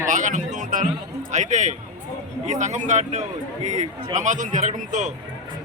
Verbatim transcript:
బాగా నమ్ముతూ ఉంటారు. అయితే ఈ సంగం ఘాట్ ఈ ప్రమాదం జరగడంతో